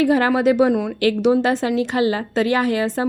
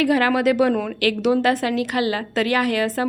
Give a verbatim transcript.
घरामध्ये बनवून एक दोन तासांनी खाल्ला तरी आहे असा